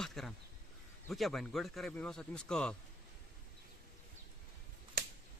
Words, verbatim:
बात करान वो क्या बन गोड़ करे बिमो सा तमिस कॉल